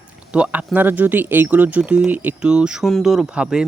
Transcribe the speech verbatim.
তো আপনারা যদি এইগুলো যদি একটু সুন্দরভাবে